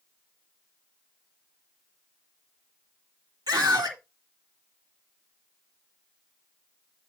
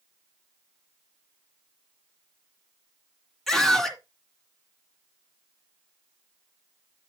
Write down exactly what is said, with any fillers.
Oh!